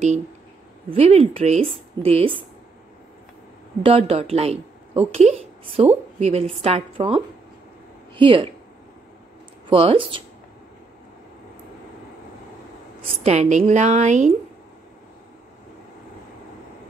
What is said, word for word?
We will trace this dot dot line. Okay, so we will start from here. First, standing line,